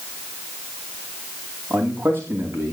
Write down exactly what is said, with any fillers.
Unquestionably,